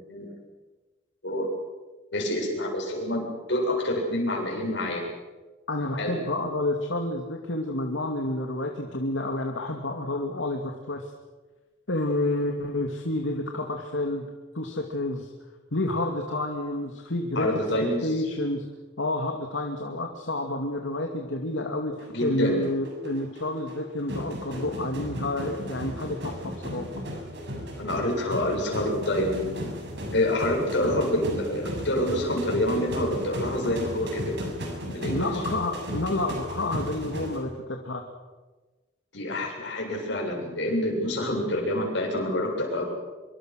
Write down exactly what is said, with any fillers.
ماشي اسمع بس هم دول اكتر اتنين معلقين معايا. انا بحب اقرا لتشارلز ديكنز مجموعه من الروايات الجميله قوي، انا بحب اقرا له اوليفر تويست، آه، في ديفيد كوبرفيلد، تو سيتيز، ليه هارد تايمز، في جريت هارد تايمز اكسبكتيشنز. اه هارد تايمز اوقات صعبه، من الروايات الجميله قوي جدا. اللي اللي تشارلز ديكنز القى الضوء عليها، يعني حاجه تحفه بصراحه. انا قريتها قريت هارد تايم. آه، حضرتك بتقراها بال- بتقرا نسخه مترجمه منها ولا بتقراها زي ما هو كاتبها لا بالانجلش؟ اقراها، انما اقراها زي ما هو كتبها. دي احلى حاجه فعلا، لان النسخ المترجمه بتاعتها انا جربت اقراها